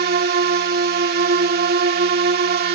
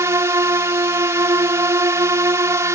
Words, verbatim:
(no speech)